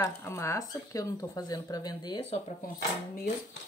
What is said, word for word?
a massa, porque eu não tô fazendo pra vender, só pra consumo mesmo.